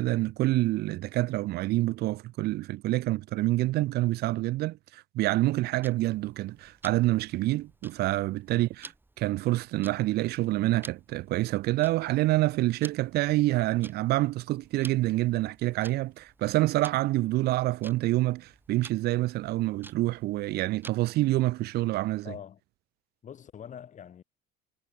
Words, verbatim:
ان كل الدكاتره والمعيدين بتوعه في الكل في الكليه كانوا محترمين جدا، كانوا بيساعدوا جدا وبيعلموك الحاجه بجد وكده. عددنا مش كبير، فبالتالي كان فرصه ان الواحد يلاقي شغل منها كانت كويسه وكده. وحاليا انا في الشركه بتاعي يعني عم بعمل تاسكات كتيره جدا جدا احكي لك عليها. بس انا صراحه عندي فضول اعرف، هو انت يومك بيمشي ازاي مثلا اول ما بتروح، ويعني تفاصيل يومك في الشغل بقى عامله ازاي؟ اه بص، هو انا يعني